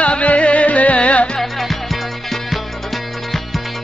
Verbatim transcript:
मेले